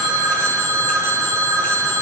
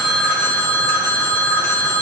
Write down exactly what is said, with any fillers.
(no speech)